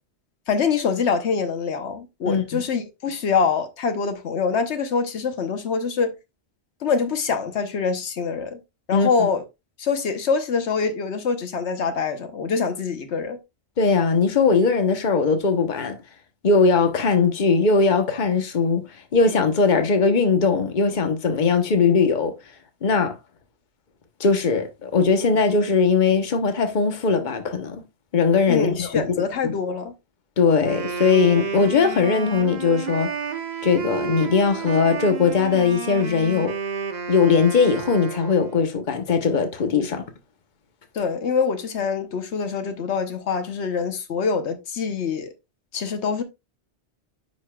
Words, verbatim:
反正你手机聊天也能聊，我就嗯。是不需要太多的朋友。那这个时候其实很多时候就是根本就不想再去认识新的人，然嗯。后休息休息的时候也有的时候只想在家待着，我就想自己一个人。对呀，你说我一个人的事儿我都做不完，又要看剧，又要看书，又想做点儿这个运动，又想怎么样去旅旅游，那就是我觉得现在就是因为生活太丰富了吧，可能人跟人的嗯，这种接选择太触，多了。对，所以我觉得很认同你，就是说这个你一定要和这个国家的一些人有有连接以后，你才会有归属感在这个土地上。对，因为我之前读书的时候就读到一句话，就是人所有的记忆其实都是